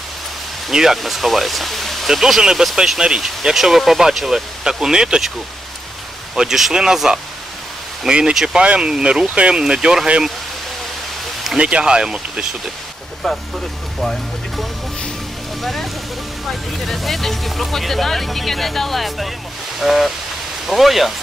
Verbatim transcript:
Ніяк не сховається. Це дуже небезпечна річ. Якщо ви побачили таку ниточку, одійшли назад. Ми її не чіпаємо, не рухаємо, не дергаємо, не тягаємо туди-сюди. Тепер переступаємо потихоньку. Обережно переступайте через ниточку і проходьте далі, тільки недалеко. Зброя